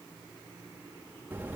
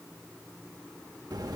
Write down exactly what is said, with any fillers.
(no speech)